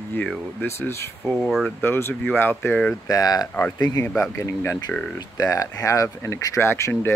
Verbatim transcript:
you. This is for those of you out there that are thinking about getting dentures, that have an extraction day